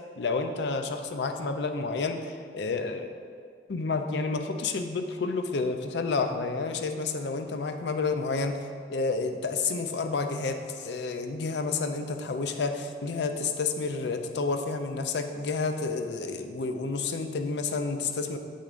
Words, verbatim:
لو أنت شخص معاك مبلغ معين، آآ ما يعني ما تحطش البيض كله في في سلة واحدة. يعني أنا شايف مثلًا لو أنت معاك مبلغ معين، آآ تقسّمه في أربع جهات. آآ جهة مثلًا أنت تحوّشها، جهة تستثمر تطوّر فيها من نَفْسك، جهة ت و والنُصّين التانيين مثلًا تستثمر